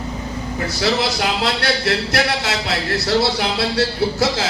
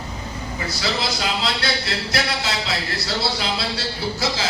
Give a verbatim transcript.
पण सर्वसामान्य जनतेला काय पाहिजे, सर्वसामान्य दुःख काय,